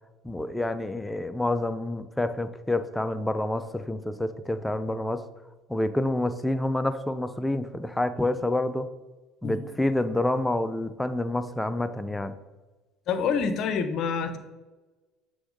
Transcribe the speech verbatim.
م- يعني معظم في أفلام كتيرة بتتعمل برا مصر، في مسلسلات كتيرة بتتعمل برا مصر، وبيكونوا ممثلين هم نفسهم مصريين، فدي حاجة كويسة برضه، بتفيد الدراما والفن المصري عامة يعني. طب قول لي طيب، ما